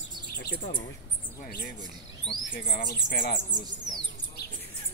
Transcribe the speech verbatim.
Aqui tá longe. Tu vai ver, gordinho. Quando tu chegar lá, vou esperar as duas, tá?